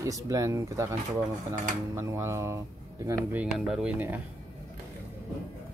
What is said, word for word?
East blend kita akan coba menggunakan manual dengan geringan baru ini ya.